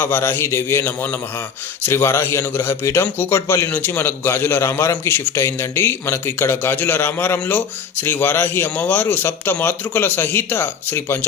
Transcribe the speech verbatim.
వారాహి దేవియే నమో నమః. శ్రీ వారాహి అనుగ్రహ పీఠం కూకట్పల్లి నుంచి మనకు గాజుల రామారంకి షిఫ్ట్ అయిందండి. మనకు ఇక్కడ గాజుల రామారంలో శ్రీ వారాహి అమ్మవారు సప్త మాతృకల సహిత శ్రీ పంచ